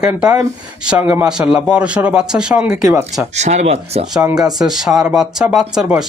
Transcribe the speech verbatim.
Time সঙ্গে মাশাআল্লাহ বড় সরো বাচ্চা, সঙ্গে কি বাচ্চা? ষাঁড় বাচ্চা। সঙ্গে আছে ষাঁড় বাচ্চা। বাচ্চার বয়স